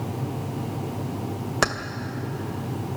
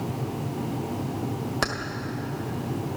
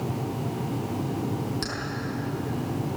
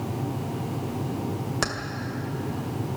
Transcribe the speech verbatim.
(no speech)